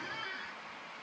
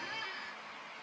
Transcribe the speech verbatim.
(no speech)